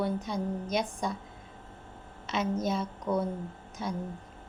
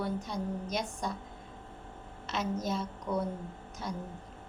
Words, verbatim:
โกณทัญญสสะอัญญาโกณทัญ